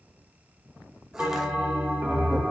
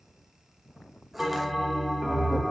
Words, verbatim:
(no speech)